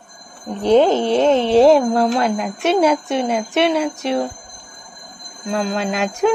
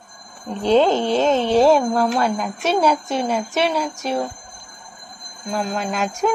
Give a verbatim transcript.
Yeah, yeah, yeah. Mama nachu, nachu, nachu, nachu. Mama nachu.